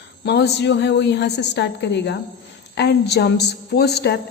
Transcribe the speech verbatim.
mouse जो है वो यहाँ से स्टार्ट करेगा एंड जंप्स, वो स्टेप